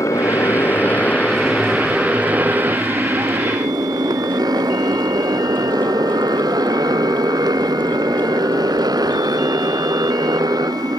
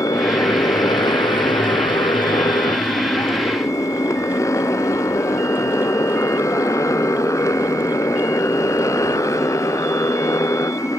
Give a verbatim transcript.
(no speech)